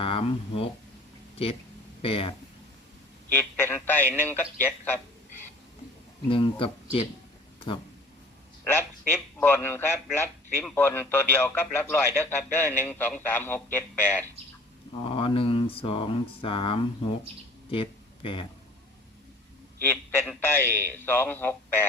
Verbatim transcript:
ามหกเจ็ดแปดขีดเส้นใต้หนึ่งกับเจ็ดครับหนึ่งกับเจ็ดครับหลักสิบบนครับหลักสิบบนตัวเดียวกับหลักร้อยเด้อครับเด้อหนึ่งสองสามหกเจ็ดแปดอ๋อหนึ่งสองสามหกเจ็ดแปดขีดเส้นใต้สองหกแปด